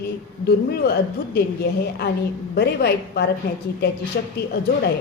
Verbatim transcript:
दुर्मिळ व अद्भुत देणगी आहे आणि बरे वाईट पारखण्याची त्याची शक्ती अजोड आहे.